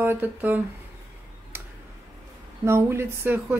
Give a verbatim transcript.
Этот на улице хоть